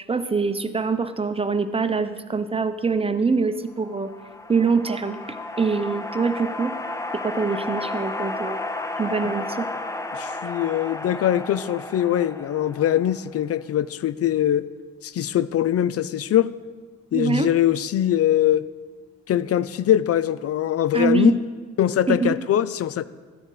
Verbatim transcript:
Je pense que c'est super important. Genre, on n'est pas là juste comme ça, ok, on est amis, mais aussi pour euh, le long terme. Et toi, du coup, c'est quoi ta définition en tant que- d'une bonne amitié? Je suis euh, d'accord avec toi sur le fait, ouais, un vrai ami, c'est quelqu'un qui va te souhaiter euh, ce qu'il souhaite pour lui-même, ça c'est sûr. Et je Ouais. dirais aussi euh, quelqu'un de fidèle, par exemple. Un, un vrai Ah ami, oui. si on s'attaque à Mhm. toi, si on s'attaque